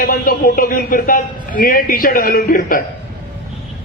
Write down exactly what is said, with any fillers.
साहेबांचा फोटो घेऊन फिरतात, निळे टी शर्ट घालून फिरतात.